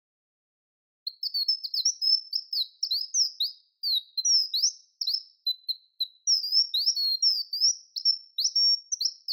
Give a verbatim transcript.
(no speech)